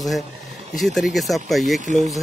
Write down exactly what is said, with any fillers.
है। इसी तरीके से आपका ये क्लोज है।